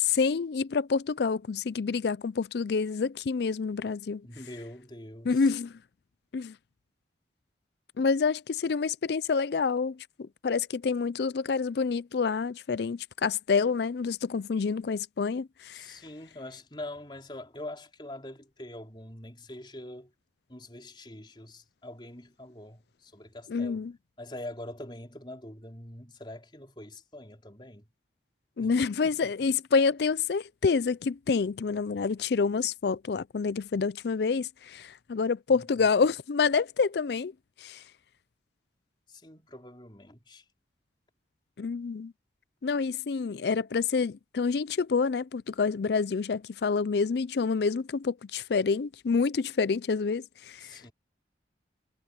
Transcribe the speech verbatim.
sem ir para Portugal. Eu consegui brigar com portugueses aqui mesmo no Brasil. Meu Deus. Mas eu acho que seria uma experiência legal. Tipo, parece que tem muitos lugares bonitos lá, diferente, tipo Castelo, né? Não sei se estou confundindo com a Espanha. Sim, eu acho. Não, mas eu, eu acho que lá deve ter algum, nem que seja uns vestígios. Alguém me falou sobre Castelo. Hum. Mas aí agora eu também entro na dúvida. Hum, será que não foi Espanha também? Pois é, Espanha eu tenho certeza que tem, que meu namorado tirou umas fotos lá quando ele foi da última vez. Agora Uhum. Portugal, mas deve ter também. Sim, provavelmente. Uhum. Não, e sim, era pra ser tão gente boa, né? Portugal e Brasil, já que fala o mesmo idioma, mesmo que um pouco diferente, muito diferente às vezes. Sim.